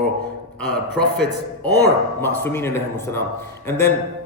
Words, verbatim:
or uh, prophets or Ma'sumin alayhimus salam. And then